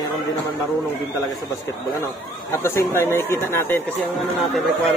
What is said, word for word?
Meron din naman marunong din talaga sa basketball, ano. At the same time, nakikita natin kasi ang ano natin require